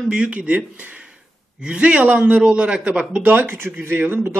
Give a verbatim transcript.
büyük idi. Yüzey alanları olarak da bak bu daha küçük yüzey alanı, bu